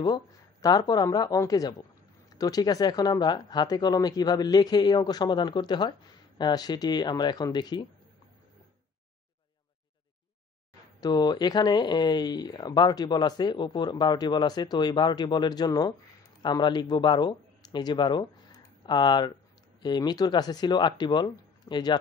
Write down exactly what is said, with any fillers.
তারপর আমরা অঙ্কে যাব। তো ঠিক আছে, এখন আমরা হাতে কলমে কিভাবে লিখে এই অঙ্ক সমাধান করতে হয় সেটি আমরা এখন দেখি। তো এখানে এই বারোটি বল আছে, ওপর বারোটি বল আছে। তো এই বারোটি বলের জন্য আমরা লিখব বারো, এই যে বারো। আর এই মিতুর কাছে ছিল আটটি বল, এই যে